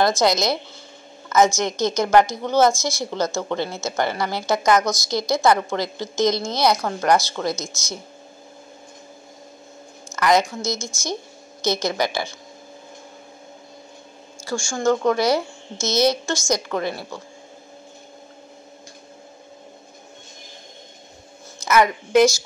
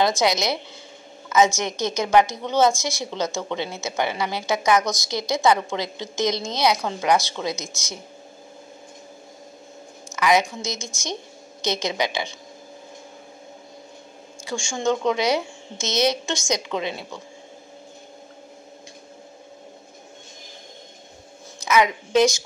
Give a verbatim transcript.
আপনারা চাইলে আর যে কেকের বাটিগুলো আছে সেগুলোতেও করে নিতে পারেন। আমি একটা কাগজ কেটে তার উপরে একটু তেল নিয়ে এখন ব্রাশ করে দিচ্ছি। আর এখন দিয়ে দিচ্ছি কেকের ব্যাটার, খুব সুন্দর করে দিয়ে একটু সেট করে নিব। আর বেশ